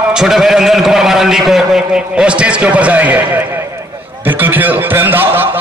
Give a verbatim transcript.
छोटे भाई रंजन कुमार मारंडी को वो स्टेज के ऊपर जाएंगे। बिल्कुल प्रेम दा